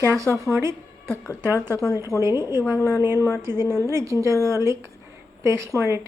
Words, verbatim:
Gas off ಮಾಡಿ ತಕ್ಕ ತೆಳಗೆ ತಗೊಂಡು ಇಟ್ಕೊಂಡಿನಿ. ಇವಾಗ ನಾನು ಏನು ಮಾಡ್ತಿದ್ದೀನಿ ಅಂದರೆ ಜಿಂಜರ್ ಗಾರ್ಲಿಕ್ ಪೇಸ್ಟ್ ಮಾಡಿ